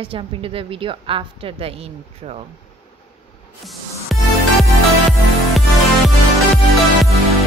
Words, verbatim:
Let's jump into the video after the intro.